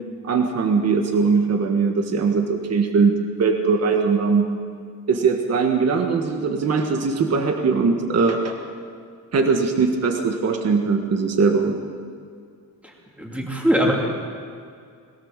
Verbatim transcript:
anfangen, wie es so ungefähr bei mir, dass sie haben gesagt, okay, ich will die Welt bereisen und dann ist sie jetzt da irgendwie gelandet und sie, sie meinte, dass sie super happy und äh, hätte sich nichts Besseres vorstellen können für sich selber. Wie cool, aber